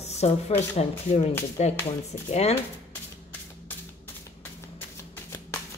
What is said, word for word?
So first I'm clearing the deck once again.